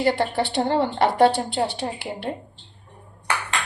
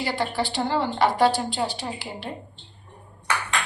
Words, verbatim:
ಈಗ ತಕ್ಕಷ್ಟು ಅಂದ್ರೆ ಒಂದು ಅರ್ಧ ಚಮಚ ಅಷ್ಟೇ ಹಾಕೇನ್ರಿ.